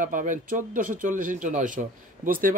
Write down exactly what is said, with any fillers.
পাবেন চোদ্দোশো চল্লিশ ইন্টু নয়শো। বুঝতে